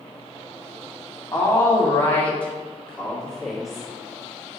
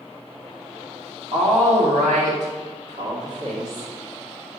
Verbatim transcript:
All right, on the face.